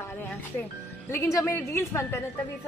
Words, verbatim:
आ रहे हैं ऐसे, लेकिन जब मेरे रील्स बनते हैं तभी